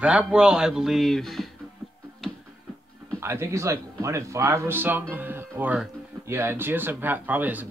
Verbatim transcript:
Vaporwell, I believe, I think he's like one in five or something. Or, yeah, and G S M probably has